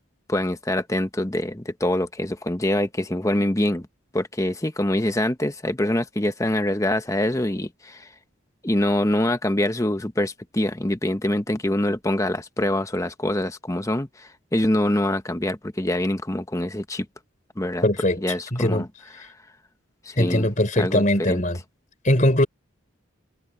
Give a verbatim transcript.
puedan estar atentos de, de todo lo que eso conlleva y que se informen bien. Porque sí, como dices antes, hay personas que ya están arriesgadas a eso y, y no, no van a cambiar su, su perspectiva, independientemente en que uno le ponga las pruebas o las cosas como son, ellos no, no van a cambiar porque ya vienen como con ese chip, ¿verdad? Porque ya Perfecto. es Entiendo, como, sí, entiendo algo perfectamente, diferente. hermano. En conclusión,